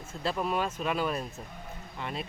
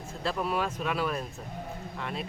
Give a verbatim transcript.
सध्या पण सुरानवर यांचं आणि